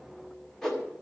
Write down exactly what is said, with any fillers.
(no speech)